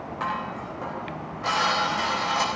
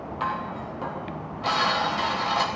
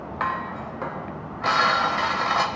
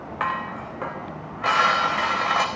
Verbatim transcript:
(no speech)